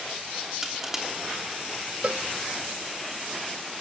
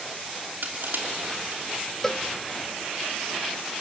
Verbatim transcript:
(no speech)